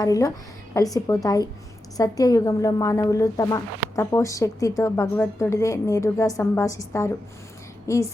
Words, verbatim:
వారిలో కలిసిపోతాయి. సత్యయుగంలో మానవులు తమ తపోశక్తితో భగవంతుడిదే నేరుగా సంభాషిస్తారు. ఈ